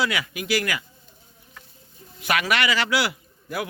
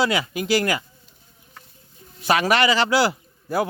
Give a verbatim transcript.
เนี่ยจริงๆเนี่ยสั่งได้นะครับเด้อเดี๋ยว